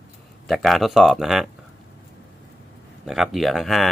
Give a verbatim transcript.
จากการทดสอบนะฮะนะครับเหยื่อทั้งห้า